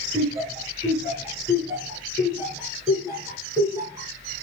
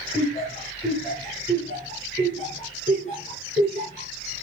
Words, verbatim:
(no speech)